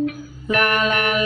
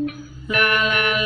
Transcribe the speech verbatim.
La la